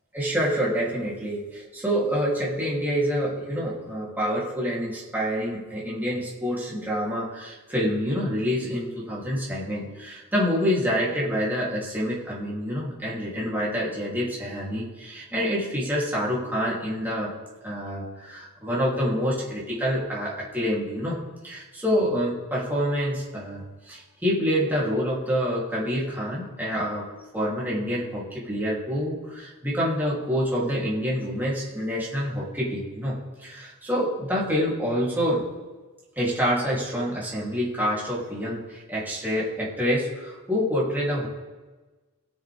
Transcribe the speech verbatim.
Uh, Sure, sure, definitely. So, uh, Chak De India is a you know uh, powerful and inspiring uh, Indian sports drama film. You know, released in two thousand seven. The movie is directed by the uh, Samit Amin, you know, and written by the Jaideep Sahani, and it features Shah Rukh Khan in the uh, one of the most critical uh, acclaimed. You know, so uh, performance. Uh, he played the role of the Kabir Khan, a former Indian hockey player who become the coach of the Indian women's national hockey team. You know, so the film also stars a strong assembly cast of young extra actors who portray the